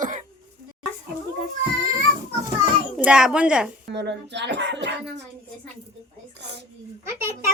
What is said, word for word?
যা বোন যা।